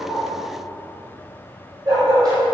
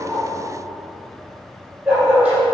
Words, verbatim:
(no speech)